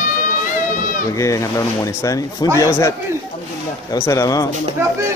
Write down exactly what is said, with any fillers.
Oke, ngadau nemu nih sani. Fundi ya Ustaz. Alhamdulillah. Ya Ustaz,